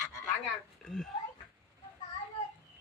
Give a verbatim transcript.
Bán nha.